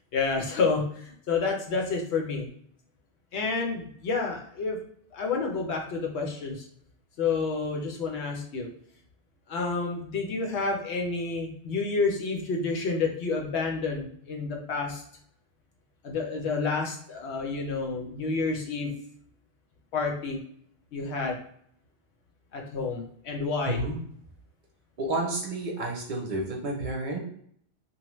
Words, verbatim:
Yeah, so so that's that's it for me. And yeah, if I want to go back to the questions, so just want to ask you, um, did you have any New Year's Eve tradition that you abandoned in the past, uh, the the last, uh, you know, New Year's Eve party you had at home, and why? Mm-hmm. Well, honestly, I still live with my parents,